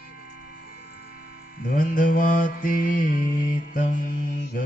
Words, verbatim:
द्वन्द्वातीतं